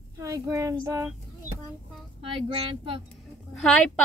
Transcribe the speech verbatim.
Hi, Grandpa. Hi, Grandpa. Hi, Grandpa. Hi, Pa.